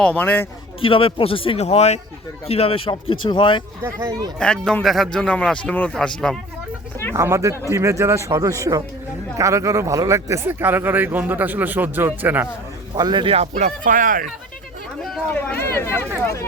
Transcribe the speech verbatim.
মানে কিভাবে প্রসেসিং হয়, কিভাবে সব কিছু হয় একদম দেখার জন্য আমরা আসলে মূলত আসলাম। আমাদের টিমের যারা সদস্য কারো কারো ভালো লাগতেছে, কারো কারো এই গন্ধটা আসলে সহ্য হচ্ছে না। অলরেডি আপুরা ফায়ার।